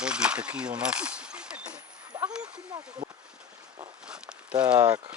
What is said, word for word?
Добрий такий у нас. Так.